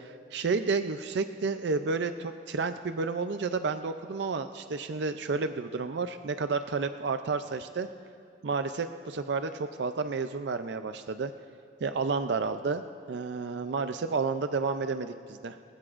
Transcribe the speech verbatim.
Şey de yüksekti, e, böyle çok trend bir bölüm olunca da ben de okudum ama işte şimdi şöyle bir durum var. Ne kadar talep artarsa işte maalesef bu sefer de çok fazla mezun vermeye başladı. E, alan daraldı. E, maalesef alanda devam edemedik biz de.